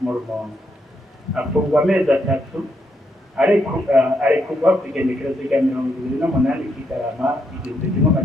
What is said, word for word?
murumongo afungwa amezi atatu ariko ariko kuva kugenda kirazika mirongo ibiri n'umunani kigarama igeze kimwe